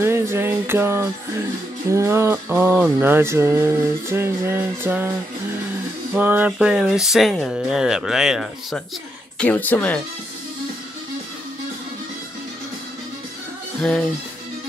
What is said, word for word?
Everything comes, you know, all night to the time. Wanna play me sing it, give it to me. Hey.